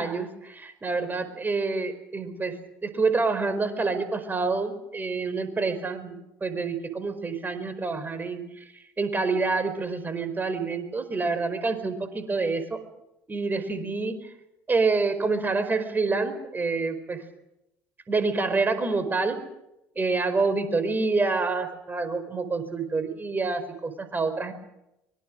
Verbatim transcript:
años. La verdad, eh, eh, pues estuve trabajando hasta el año pasado en una empresa, pues dediqué como seis años a trabajar en, en calidad y procesamiento de alimentos y la verdad me cansé un poquito de eso y decidí eh, comenzar a hacer freelance, eh, pues de mi carrera como tal. Eh, hago auditorías, hago como consultorías y cosas a otras